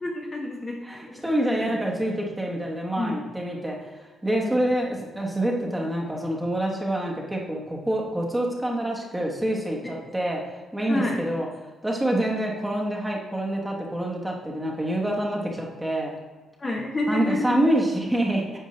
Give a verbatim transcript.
一人じゃ嫌だからついてきてみたいなで、まあ行ってみて。でそれで滑ってたらなんかその友達はなんか結構ここコツをつかんだらしくスイスイ行っちゃって、まあいいんですけど、はい、私は全然転んではい転んで立って転んで立ってでなんか夕方になってきちゃって、はい、寒いし